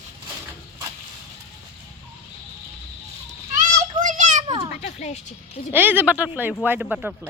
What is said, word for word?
এই যে butterfly, white butterfly.